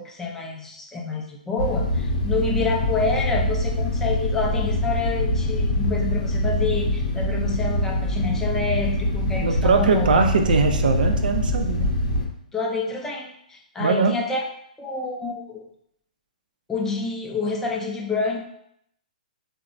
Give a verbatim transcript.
que você é mais é mais de boa, no Ibirapuera você consegue lá tem restaurante, tem coisa pra você fazer, dá pra você alugar patinete elétrico, que aí No você dá uma próprio volta. parque tem restaurante? Eu não sabia. Lá dentro tem. Aí tem Legal. até o, o, de, o restaurante de brunch